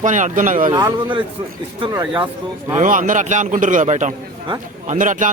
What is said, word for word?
పని అడుగుతున్నా నాలుగు వందలు ఇస్తున్నారు గ్యాస్. అందరు అట్లే అనుకుంటారు కదా బయట, అందరు అట్లా